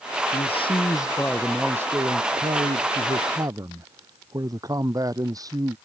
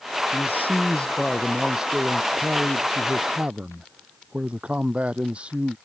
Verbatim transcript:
He is seized by the monster and carried to his tavern, where the combat ensues.